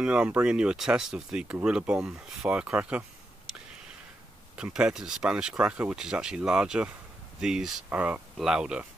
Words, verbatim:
I'm bringing you a test of the Gorilla Bomb firecracker. Compared to the Spanish cracker, which is actually larger, these are louder.